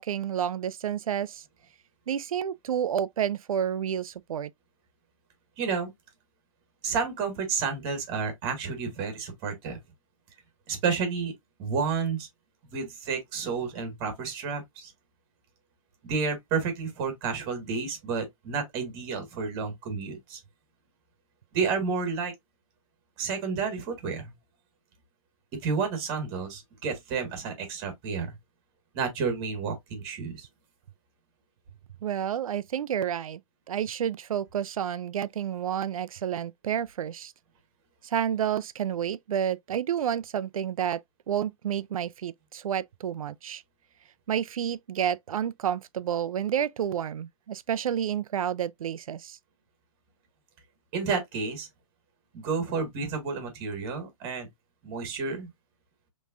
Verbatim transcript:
walking long distances. They seem too open for real support. You know, some comfort sandals are actually very supportive, especially ones with thick soles and proper straps. They're perfectly for casual days, but not ideal for long commutes. They are more like secondary footwear. If you want the sandals, get them as an extra pair, not your main walking shoes. Well, I think you're right. I should focus on getting one excellent pair first. Sandals can wait, but I do want something that won't make my feet sweat too much. My feet get uncomfortable when they're too warm, especially in crowded places. In that case, go for breathable material and moisture